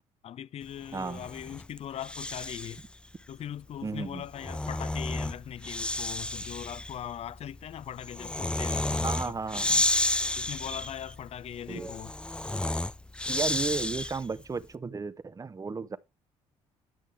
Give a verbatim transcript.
अभी फिर हाँ। अभी उसकी तो रात को शादी है, तो फिर उसको हम्म उसने हम्म, बोला था यार पटाखे यार रखने के उसको, मतलब जो रात को अच्छा दिखता है ना पटाखे जब फूटते हैं तो। हाँ हाँ हाँ हाँ हाँ। उसने बोला था यार पटाखे ये देखो। यार ये ये काम बच्चों बच्चों को दे देते हैं ना, वो लोग